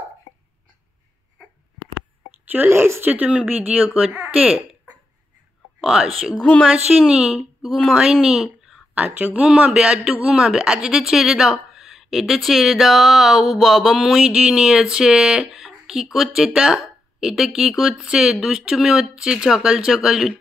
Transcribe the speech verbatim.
চলে এসছো তুমি ভিডিও করতে? আচ্ছা ঘুম আসেনি, ঘুম হয়নি? আচ্ছা ঘুমাবে, আর একটু ঘুমাবে। আচ্ছা এটা ছেড়ে দাও, এটা ছেড়ে দাও। ও বাবা মুইডি নিয়েছে, কি করছে এটা? এটা কি করছে? দুষ্টুমি হচ্ছে সকাল সকাল।